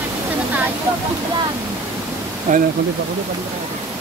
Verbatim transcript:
Sana tayo. Ano, kundi pa, kundi pa dito.